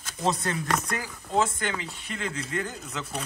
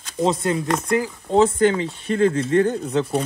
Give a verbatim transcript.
осемдесет осем хиляди лири за комплект.